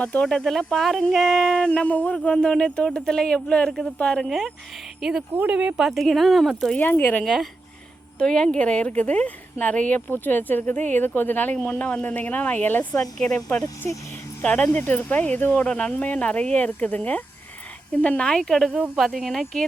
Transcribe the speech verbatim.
தோட்டத்தில் பாருங்கள், நம்ம ஊருக்கு வந்தோடனே தோட்டத்தில் எவ்வளோ இருக்குது பாருங்கள். இது கூடவே பார்த்திங்கன்னா நம்ம தொய்யாங்கீரைங்க, தொய்யாங்கீரை இருக்குது, நிறைய பூச்சி வச்சுருக்குது. இது கொஞ்சம் நாளைக்கு முன்னே வந்திருந்திங்கன்னா நான் எலசா கீரை படித்து கடைஞ்சிட்டு இருப்பேன். இதோட நன்மையும் நிறைய இருக்குதுங்க. இந்த நாய்க்கடுகு பார்த்திங்கன்னா கீரை